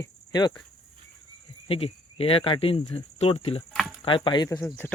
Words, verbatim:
हे बघ हे घे, हे काठीन तोड तिला, काय पाहिजे तसं झट